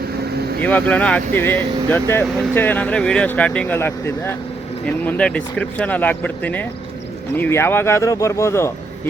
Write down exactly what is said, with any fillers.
ಇವಾಗ್ಲೂ ಹಾಕ್ತೀವಿ. ಜೊತೆ ಮುಂಚೆ ಏನಂದರೆ ವೀಡಿಯೋ ಸ್ಟಾರ್ಟಿಂಗಲ್ಲಿ ಆಗ್ತಿದೆ, ಇನ್ನು ಮುಂದೆ ಡಿಸ್ಕ್ರಿಪ್ಷನಲ್ಲಿ ಹಾಕ್ಬಿಡ್ತೀನಿ. ನೀವು ಯಾವಾಗಾದರೂ ಬರ್ಬೋದು.